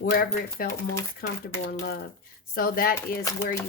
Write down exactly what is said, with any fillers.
wherever it felt most comfortable and loved. So that is where you